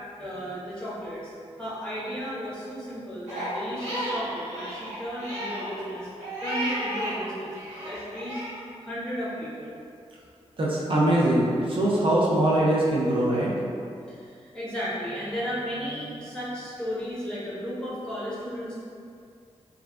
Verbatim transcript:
uh, the chocolates. Her idea was so simple that delicious chocolate, but she turned into a business, turned it into a business that reached hundred of people. That's amazing. It shows how small ideas can grow, right? Exactly, and there are many such stories like a group of college students